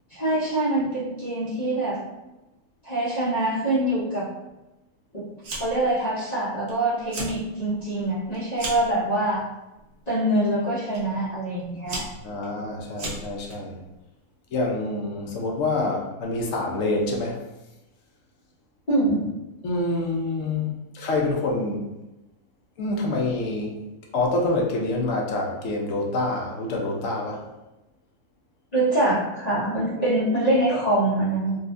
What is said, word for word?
ใช่ๆมันเป็นเกมที่แบบแพ้ชนะขึ้นอยู่กับอุเขาเรียกอะไรทักษะแล้วก็เทคนิคจริงๆอะไม่ใช่ว่าแบบว่าเติมเงินแล้วก็ชนะอะไรอย่างเงี้ยอ่าใช่ใช่ใช่อย่างสมมติว่ามันมีสามเลนใช่ไหมอืมอืมใครเป็นคนอืมทำไมอ๋อต้นกำเนิดเกมนี้มันมาจากเกมโดตารู้จักโดตาปะรู้จักค่ะมันเป็นมันเล่นในคอมอันนั้น